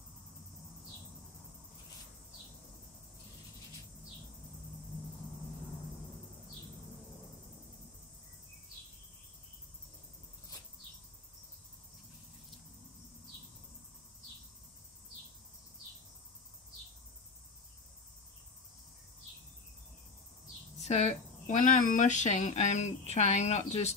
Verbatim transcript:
So when I'm mushing, I'm trying not just